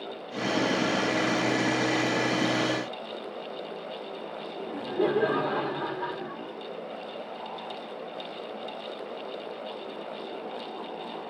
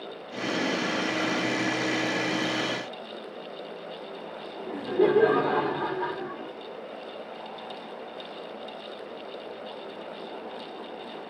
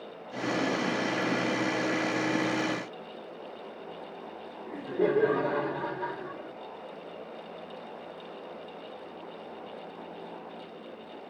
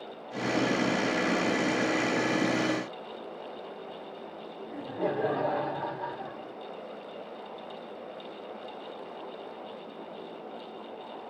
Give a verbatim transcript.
(no speech)